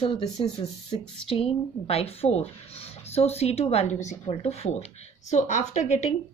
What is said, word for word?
So this is sixteen by four. So C two value is equal to four. So after getting